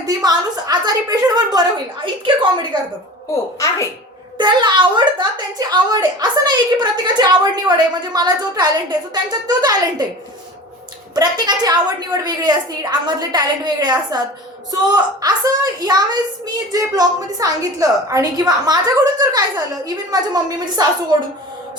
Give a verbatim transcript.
ती माणूस आजारी पेशंटवर बरं होईल इतके कॉमेडी करतात. हो आहे, त्यांना आवडतात, त्यांची आवड आहे. असं नाही की प्रत्येकाची आवड निवड आहे म्हणजे मला जो टॅलेंट आहे तो त्यांच्यात तो टॅलेंट आहे. प्रत्येकाची आवड निवड वेगळी असते, अंगातले टॅलेंट वेगळे असतात. सो असं यावेळेस मी जे ब्लॉगमध्ये सांगितलं आणि किंवा माझ्याकडून जर काय झालं, इव्हन माझ्या मम्मी म्हणजे सासूकडून,